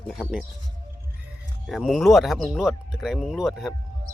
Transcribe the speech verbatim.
นะครับเนี่ยมุงลวดครับมุงลวดตะไคร้มุงลวดนะครับ